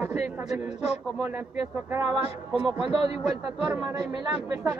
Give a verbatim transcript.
Sí, sabes que yo como la empiezo a grabar, como cuando di vuelta a tu hermana y me la empezó a